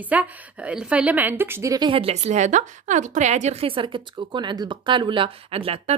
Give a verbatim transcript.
النساء. فالا ما عندكش ديري غير هذا العسل هذا. راه هاد القريعه هادي رخيصه، راه كتكون عند البقال ولا عند العطار